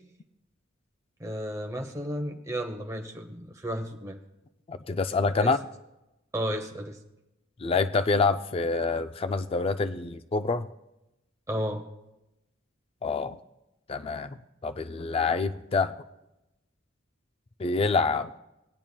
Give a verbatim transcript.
آه مثلا يلا ماشي. في واحد في دماغي. ابتدي اسالك انا. اسأل. اه اسأل اسأل. اللعيب ده بيلعب في الخمس دوريات الكبرى. اه. اه تمام. طب اللعيب ده بيلعب